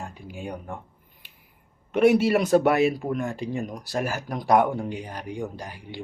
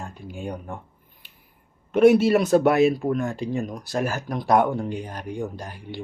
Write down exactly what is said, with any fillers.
natin ngayon, no? Pero hindi lang sa bayan po natin yun, no? Sa lahat ng tao nangyayari yun dahil yung